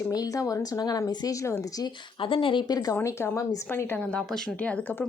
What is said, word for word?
Mail தான் வரும்னு சொன்னாங்க. ஆனால் மெசேஜில் வந்துச்சு. அதை நிறைய பேர் கவனிக்காமல் மிஸ் பண்ணிட்டாங்க அந்த ஆப்பர்ச்சுனிட்டி. அதுக்கப்புறம்